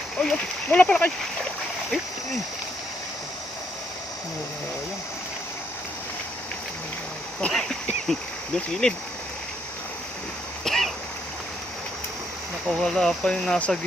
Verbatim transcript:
Oh, yun. Wala pala kayo. Eh? Oh, yan. Doon silid. Nakawala pa yung nasa